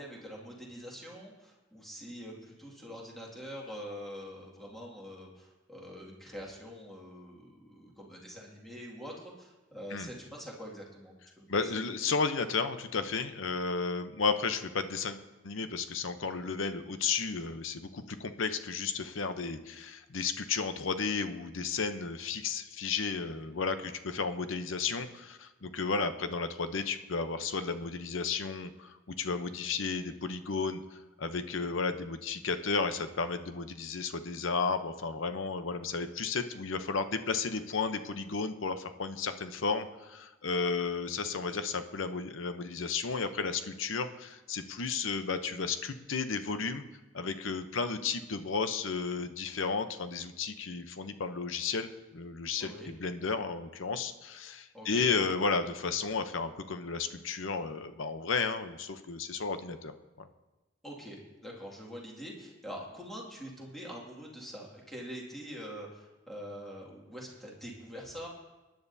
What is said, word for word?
avec de la modélisation ou c'est, heu, plutôt sur l'ordinateur, heu, vraiment, heu heu, une création, heu, comme un dessin animé ou autre? Heu, Mmh. c'est tu penses à quoi exactement, si tu peux me Bah, préciser? heu, sur ordinateur, tout à fait. Heu, moi après je fais pas de dessin animé parce que c'est encore le level au-dessus, heu, c'est beaucoup plus complexe que juste faire des des sculptures en trois D ou des scènes, heu, fixes, figées, heu, voilà, que tu peux faire en modélisation. Donc, heu, voilà, après dans la trois D, tu peux avoir soit de la modélisation où tu vas modifier des polygones avec, heu, voilà, des modificateurs et ça va te permettre de modéliser soit des arbres, enfin vraiment, heu, voilà, mais ça va être plus être où il va falloir déplacer des points, des polygones pour leur faire prendre une certaine forme. Heu, ça, c'est on va dire, c'est un peu la mo la modélisation et après la sculpture, c'est plus, heu, bah, tu vas sculpter des volumes avec, heu, plein de types de brosses, heu, différentes, enfin des outils qui est fournis par le logiciel, le logiciel qui est Oui, Blender en l'occurrence et OK. heu, voilà, de façon à faire un peu comme de la sculpture, heu, bah, en vrai, hein, heu, sauf que c'est sur l'ordinateur. Voilà. OK, d'accord, je vois l'idée. Alors, comment tu es tombé amoureux de ça? Quel a été, heu heu, où est-ce que tu as découvert ça?